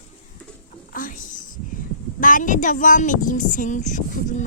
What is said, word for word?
Ay. Ben de devam edeyim senin çukuruna.